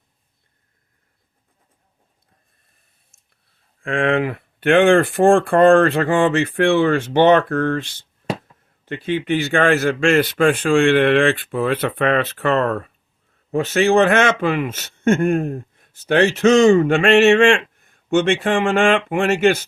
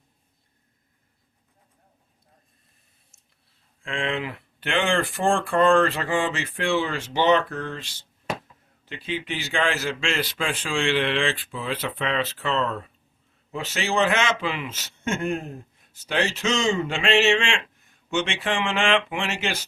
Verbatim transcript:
And the other four cars are going to be fillers, blockers, to keep these guys at bay, especially that Expo. It's a fast car. We'll see what happens. Stay tuned. The main event will be coming up when it gets